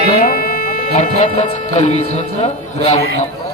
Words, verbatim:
अर्थातच कलवी संच ग्राउंड